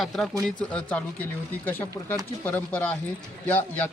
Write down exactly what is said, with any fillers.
यात्रा कोणी चालू केली होती, कशा प्रकारची परंपरा आहे या